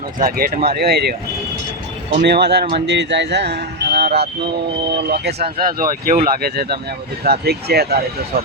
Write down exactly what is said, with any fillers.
गेटમાં રહ્યો એ રહ્યો ઉમિયા માતાનું મંદિર જાય છે અને રાતનું લોકેશન છે જો કેવું લાગે છે તમને. બધું ટ્રાફિક છે તારે તો